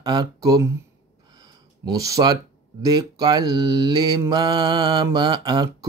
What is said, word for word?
ma'akum musaddiqan lima ma'akum